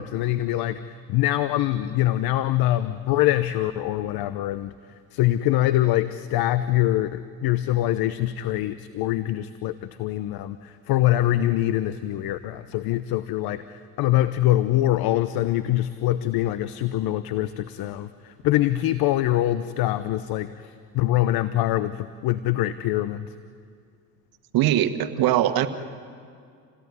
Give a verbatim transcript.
and then you can be like, now I'm, you know, now I'm the British or, or whatever. And so you can either like stack your, your civilization's traits, or you can just flip between them for whatever you need in this new era. So if you, so if you're like, I'm about to go to war, all of a sudden you can just flip to being like a super militaristic civ, but then you keep all your old stuff, and it's like the Roman Empire with the, with the Great Pyramids. Sweet. Well, I'm